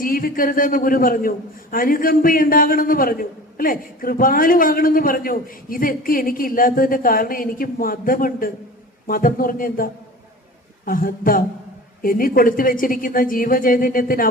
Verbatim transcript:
ജീവിക്കരുതെന്ന് ഗുരു പറഞ്ഞു, അനുകമ്പയുണ്ടാകണമെന്ന് പറഞ്ഞു, അല്ലെ, കൃപാലുവാകണമെന്ന് പറഞ്ഞു. ഇതൊക്കെ എനിക്ക് ഇല്ലാത്തതിന്റെ കാരണം എനിക്ക് മതമുണ്ട്. മതം എന്ന് പറഞ്ഞ എന്താ? അഹന്ത. എന്നീ കൊളുത്തി വെച്ചിരിക്കുന്ന ജീവചൈതന്യത്തിന്